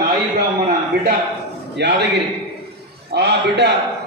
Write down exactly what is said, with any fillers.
నాయి బ్రాహ్మణ బిడ్డ యాదగిరి ఆ బిడ్డ